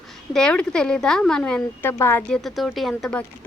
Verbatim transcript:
దేవుడికి తెలీదా మనం ఎంత బాధ్యతతోటి ఎంత భక్తితో